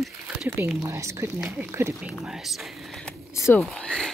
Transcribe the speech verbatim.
It could have been worse, couldn't it? It could have been worse. So